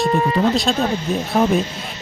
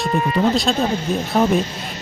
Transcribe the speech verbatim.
দেখো তোমাদের সাথে আবার দেখা হবে